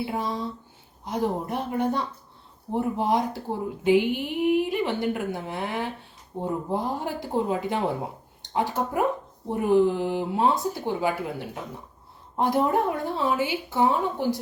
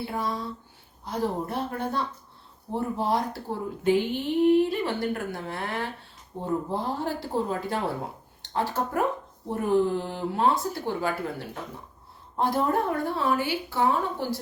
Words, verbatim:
அதோட அவ்வளோதான். ஒரு வாரத்துக்கு ஒரு டெய்லி வந்துட்டு இருந்தவன் ஒரு வாரத்துக்கு ஒரு வாட்டி தான் வருவான். அதுக்கப்புறம் ஒரு மாதத்துக்கு ஒரு வாட்டி வந்துட்டு இருந்தான். அதோட அவ்வளோதான். ஆளே காணோம். கொஞ்சம்